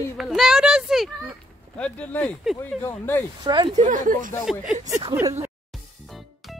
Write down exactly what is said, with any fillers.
Nay, don't see. Nay, where you going? Nay. Front. We're not going that way.